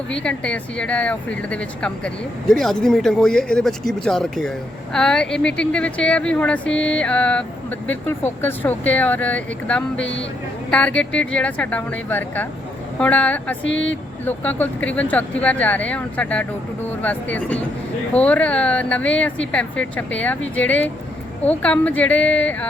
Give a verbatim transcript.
ਵੀਹ ਘੰਟੇ ਅਸੀਂ ਜਿਹੜਾ ਹੈ ਉਹ ਫੀਲਡ ਦੇ ਵਿੱਚ ਕੰਮ ਕਰੀਏ। ਜਿਹੜੀ ਅੱਜ ਦੀ ਮੀਟਿੰਗ ਹੋਈ ਹੈ ਇਹਦੇ ਵਿੱਚ ਕੀ ਵਿਚਾਰ ਰੱਖੇ ਗਏ ਆ? ਇਹ ਮੀਟਿੰਗ ਦੇ ਵਿੱਚ ਇਹ ਆ ਵੀ ਹੁਣ ਅਸੀਂ ਬਿਲਕੁਲ ਫੋਕਸਡ ਹੋ ਕੇ ਔਰ ਇੱਕਦਮ ਵੀ ਟਾਰਗੇਟਡ ਜਿਹੜਾ ਸਾਡਾ ਹੁਣ ਇਹ ਵਰਕ ਆ। ਹੁਣ ਅਸੀਂ ਲੋਕਾਂ ਕੋਲ ਤਕਰੀਬਨ ਚੌਥੀ ਵਾਰ ਜਾ ਰਹੇ ਹਾਂ। ਹੁਣ ਸਾਡਾ ਡੋਰ ਟੂ ਡੋਰ ਵਾਸਤੇ ਅਸੀਂ ਹੋਰ ਨਵੇਂ ਅਸੀਂ ਪੈਂਫਲੇਟ ਛਪੇ ਆ ਵੀ ਜਿਹੜੇ ਉਹ ਕੰਮ ਜਿਹੜੇ